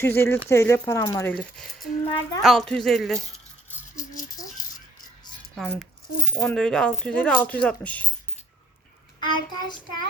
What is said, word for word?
iki yüz elli TL param var Elif. Bunlardan? altı yüz elli. Tamam. on da öyle altı yüz elli, altı yüz altmış. Arkadaşlar